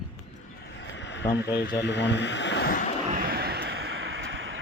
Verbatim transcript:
કામકાજ ચાલુ પાણી